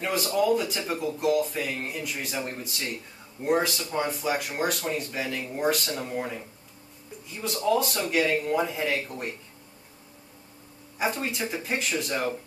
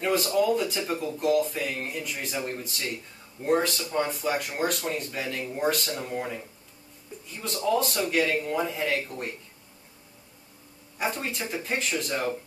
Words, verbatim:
And it was all the typical golfing injuries that we would see. Worse upon flexion, worse when he's bending, worse in the morning. He was also getting one headache a week. After we took the pictures out,